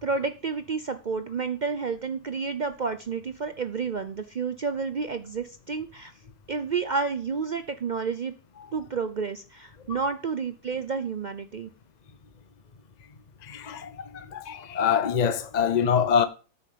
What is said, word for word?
productivity support mental health and create the opportunity for everyone. The future will be existing if we are use the technology to progress, not to replace the humanity. Uh, yes, uh, you know. Uh,